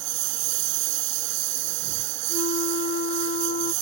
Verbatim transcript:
(no speech)